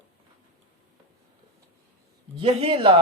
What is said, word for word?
यही लाभ